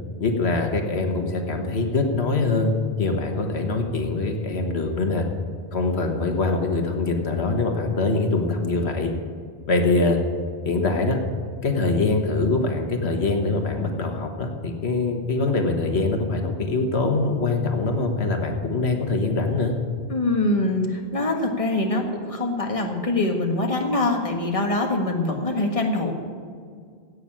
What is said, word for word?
Nhất là các em cũng sẽ cảm thấy kết nối hơn khi mà bạn có thể nói chuyện với các em được nữa nè, không cần phải qua một cái người thân dịch nào đó nếu mà bạn tới những cái trung tâm như vậy. Vậy thì, ờ, hiện tại đó, cái thời gian thử của bạn, cái thời gian để mà bạn bắt đầu học đó, thì cái cái vấn đề về thời gian nó có phải là một cái yếu tố nó quan trọng lắm hông? Hay là bạn cũng đang có thời gian rảnh nữa? Ừm, nó thực ra thì nó cũng không phải là một cái điều mình quá đắn đo, tại vì đâu đó thì mình vẫn có thể tranh thủ.